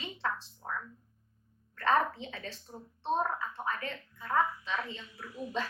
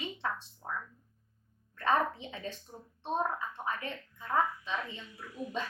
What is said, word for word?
brain transform berarti ada struktur atau ada karakter yang berubah